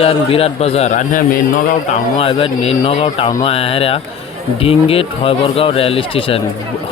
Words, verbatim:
বিরাট বাজার আনে main Nagaon town এবার মেইন নগাঁও টাউন আহে ডিঙ্গেট হয়বরগাঁও রেল স্টেশন